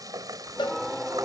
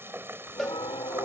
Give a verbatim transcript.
(no speech)